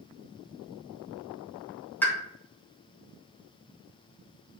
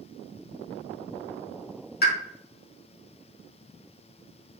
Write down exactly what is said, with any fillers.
(no speech)